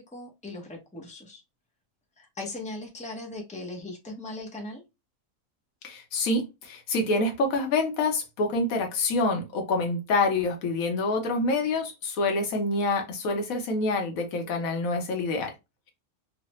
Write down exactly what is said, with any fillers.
y los recursos. ¿Hay señales claras de que elegiste mal el canal? Sí, si tienes pocas ventas, poca interacción o comentarios pidiendo otros medios, suele, seña- suele ser señal de que el canal no es el ideal.